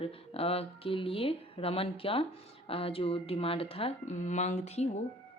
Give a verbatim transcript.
के लिए रमन का जो डिमांड था, मांग थी, वो